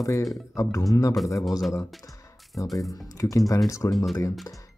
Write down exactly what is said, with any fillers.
पे अब ढूंढना पड़ता है बहुत ज़्यादा यहाँ पे, क्योंकि इन्फाइनाइट स्क्रॉलिंग मिलती है।